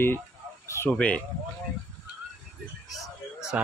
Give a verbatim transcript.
सुबह